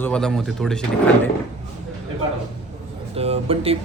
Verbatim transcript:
बदाम होते थोडेसे ते खाल्ले. तर पण ते